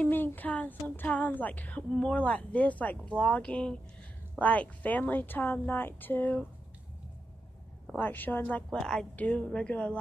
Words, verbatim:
gaming kind of sometimes, like more like this, like vlogging, like family time night too, like showing like what I do regular life.